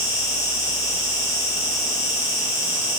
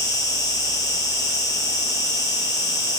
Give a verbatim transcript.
(no speech)